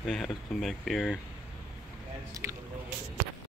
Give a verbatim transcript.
They have some back there.